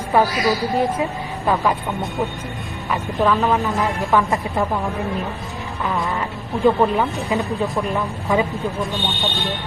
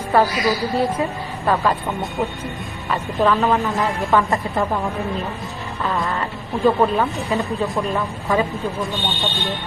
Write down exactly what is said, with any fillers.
তার রোদে দিয়েছে, তাও কাজকর্ম করছি। আজকে তো রান্নাবান্না না, যে পান্তা খেতে হবে আমাদের নিয়ম। আর পুজো করলাম, এখানে পুজো করলাম, ঘরে পুজো করলাম, মনসা পুজো।